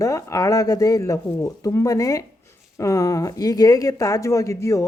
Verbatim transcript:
ಹಾಳಾಗೋದೇ ಇಲ್ಲ ಹೂವು. ತುಂಬಾ ಈಗ ಹೇಗೆ ತಾಜವಾಗಿದೆಯೋ